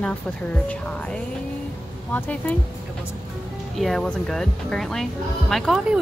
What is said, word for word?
enough with her chai latte thing. It wasn't good. Yeah, it wasn't good, apparently. My coffee was